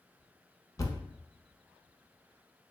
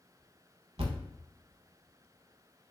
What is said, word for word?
(no speech)